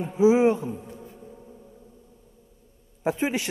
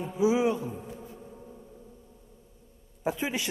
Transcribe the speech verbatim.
hören. Natürlich